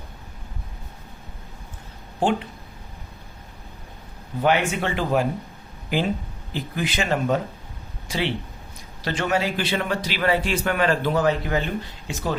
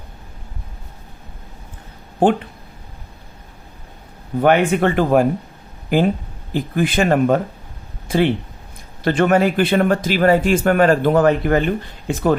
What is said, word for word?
Put y is equal to one in equation number three. तो जो मैंने equation number three बनाई थी इसमें मैं रख दूंगा y की वैल्यू, इसको